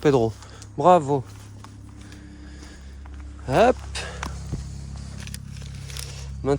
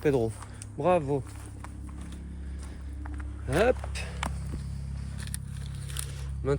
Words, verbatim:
Pedro. Bravo. Hop. Maintenant,